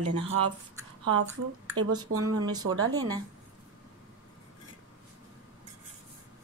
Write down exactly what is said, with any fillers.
लेना, half half table spoon में हमने सोडा लेना है,